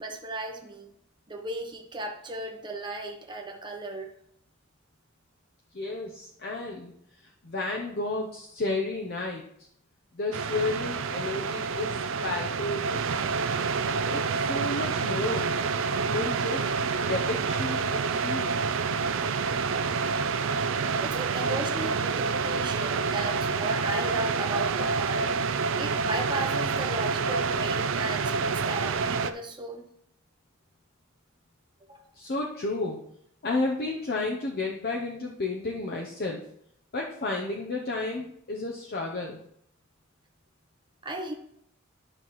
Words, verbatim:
mesmerized me. The way he captured the light and a color. Yes, and Van Gogh's Starry Night. The swirling alone is palpable. It's so much more than just depiction of beauty. It's an emotional interpretation. That's what I love about the art. It bypasses the logical brain and speaks directly to the soul. So true. I have been trying to get back into painting myself, but finding the time is a struggle. I